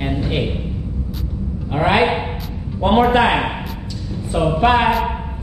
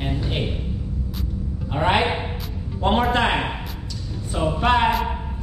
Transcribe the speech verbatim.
and eight. All right? One more time. So five,